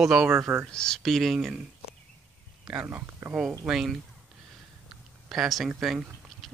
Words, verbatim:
pulled over for speeding and I don't know, the whole lane passing thing.